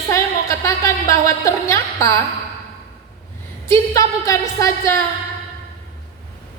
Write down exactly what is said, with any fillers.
Saya mau katakan bahwa ternyata cinta bukan saja